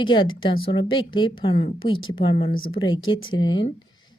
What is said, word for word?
Geldikten sonra bekleyip parma bu iki parmağınızı buraya getirin